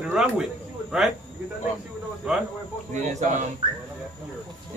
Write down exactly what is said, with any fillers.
the wrong way, right? Um, right?